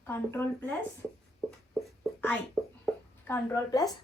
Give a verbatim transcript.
control plus I, control plus